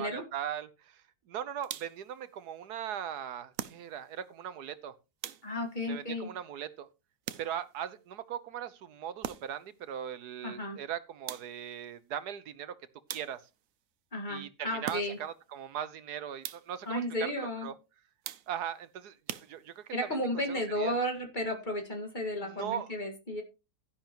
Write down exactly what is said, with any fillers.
Paga tal. No, no, no, vendiéndome como una, ¿qué era? Era como un amuleto. Ah, ok, Me vendía como un ok. amuleto. Pero ha- haz- no me acuerdo cómo era su modus operandi, pero el, Ajá, era como de, dame el dinero que tú quieras. Y ajá. Ah, terminaban ok. sacándote como más dinero y no, no sé Ah, cómo ¿en explicártelo, serio? pero, ajá, entonces yo, yo, yo creo que Era también como mi un consejo sería, vendedor, pero aprovechándose de la forma en no, que vestía.